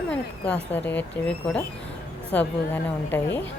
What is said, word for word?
మనకి కాస్త రేట్ ఇవి కూడా సబ్బుగానే ఉంటాయి.